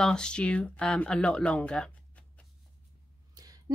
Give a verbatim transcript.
last you um, a lot longer.